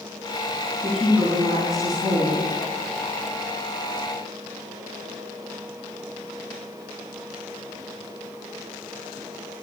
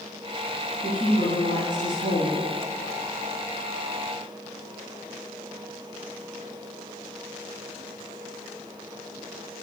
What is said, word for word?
The keyboard device is full.